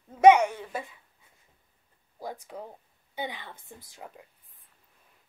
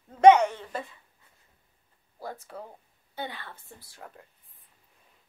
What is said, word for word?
Babe, let's go and have some strawberries.